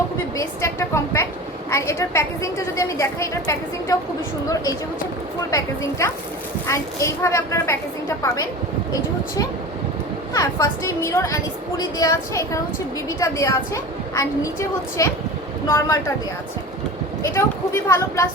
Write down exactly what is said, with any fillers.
খুবই বেস্ট একটা compact. And এটার প্যাকেজিংটা যদি আমি দেখাই, এটার প্যাকেজিংটাও খুবই সুন্দর। এই যে হচ্ছে ফুল প্যাকেজিংটা, অ্যান্ড এইভাবে আপনারা প্যাকেজিংটা পাবেন। এই যে হচ্ছে হ্যাঁ ফার্স্টে মিরর অ্যান্ড স্পুলি দেওয়া আছে, এখানে হচ্ছে বিবিটা দেওয়া আছে, অ্যান্ড নিচে হচ্ছে নর্মালটা দেওয়া আছে। এটাও খুবই ভালো, প্লাস